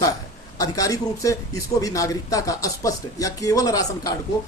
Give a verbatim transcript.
सकता है। आधिकारिक रूप से इसको भी नागरिकता का स्पष्ट या केवल राशन कार्ड को